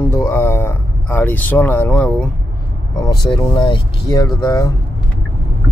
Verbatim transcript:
A Arizona de nuevo, vamos a hacer una izquierda